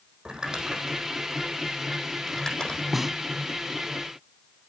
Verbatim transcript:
(no speech)